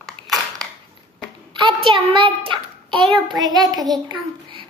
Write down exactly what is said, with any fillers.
अच्छा मैं एक पैकेट खरीदता हूँ।